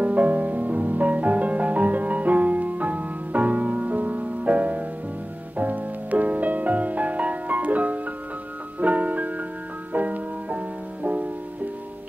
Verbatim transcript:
(no speech)